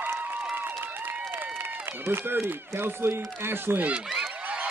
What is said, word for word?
Number thirty, Kelsey Ashley.